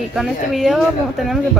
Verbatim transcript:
Y con este video tenemos de